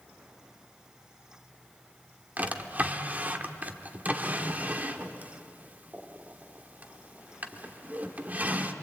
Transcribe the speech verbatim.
(no speech)